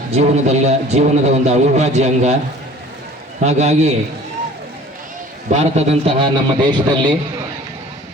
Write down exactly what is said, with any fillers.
ಜೀವನದಲ್ಲ ಜೀವನದ ಒಂದು ಅವಿಭಾಜ್ಯ ಅಂಗ. ಹಾಗಾಗಿ ಭಾರತದಂತಹ ನಮ್ಮ ದೇಶದಲ್ಲಿ